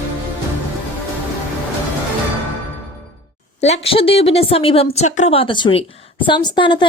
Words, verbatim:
ലക്ഷദ്വീപിന് സമീപം ചക്രവാത ചുഴി. സംസ്ഥാനത്ത്